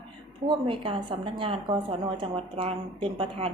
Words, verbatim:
ผู้อำนวยการสำนักงานกศนจังหวัดตรังเป็นประธาน